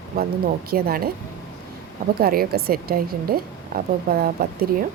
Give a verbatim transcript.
വന്ന് നോക്കിയതാണ്. അപ്പോൾ കറിയൊക്കെ സെറ്റായിട്ടുണ്ട്. അപ്പോൾ പത്തിരിയും